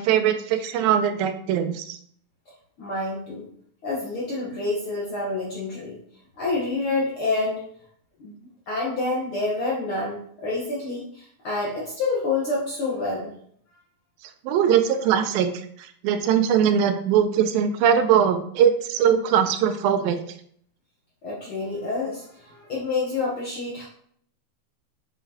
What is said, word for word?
Favorite fictional detectives. Mine too. His Little Bracelets are legendary. I reread and and then there were none recently, and it still holds up so well. Oh, that's a classic. The tension in that book is incredible. It's so claustrophobic. It really is. It makes you appreciate